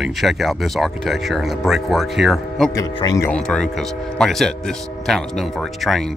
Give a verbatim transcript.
You can check out this architecture and the brickwork here. Oh, get a train going through, because like I said, this town is known for its trains.